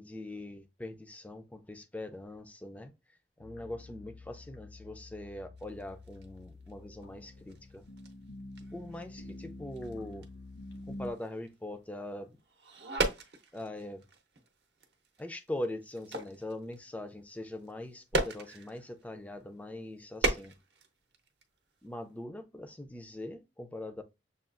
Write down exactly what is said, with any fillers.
de perdição contra esperança, né? É um negócio muito fascinante se você olhar com uma visão mais crítica. Por mais que, tipo, comparado a Harry Potter, a, a, a história de Senhor dos Anéis, a mensagem seja mais poderosa, mais detalhada, mais, assim, madura, por assim dizer, comparada